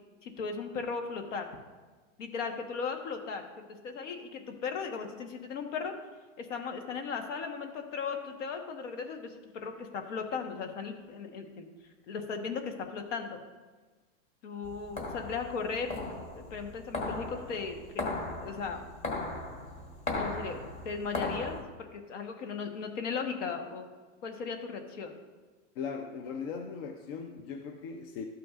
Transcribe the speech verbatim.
si tú ves un perro flotar, literal, que tú lo veas flotar, que tú estés ahí y que tu perro, digamos, si tú tienes un perro, estamos, están en la sala, en un momento otro, tú te vas, cuando regresas ves a tu perro que está flotando, o sea, están en, en, en, lo estás viendo que está flotando. Tú saldrías a correr, pero un pensamiento lógico te, te, o sea, ¿cómo sería? ¿Te desmayarías? Porque es algo que no, no, no tiene lógica, ¿o cuál sería tu reacción? Claro, en realidad mi reacción yo creo que se